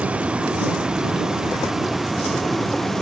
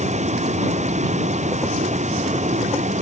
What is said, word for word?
(no speech)